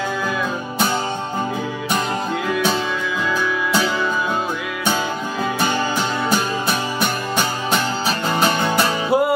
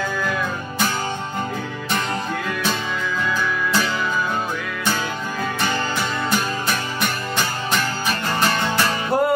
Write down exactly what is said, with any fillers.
(no speech)